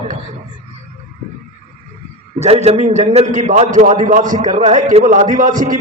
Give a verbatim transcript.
जल जमीन जंगल की बात जो आदिवासी कर रहा है केवल आदिवासी की